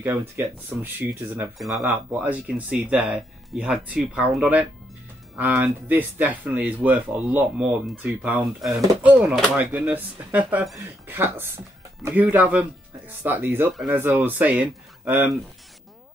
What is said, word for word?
going to get some shooters and everything like that. But as you can see there, you had two pound on it, and this definitely is worth a lot more than two pound. Um, oh no, my goodness. Cats, who'd have them? Let's stack these up. And as I was saying, um,